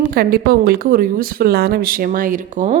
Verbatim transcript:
கண்டிப்பாக உங்களுக்கு ஒரு யூஸ்ஃபுல்லான விஷயமா இருக்கும்.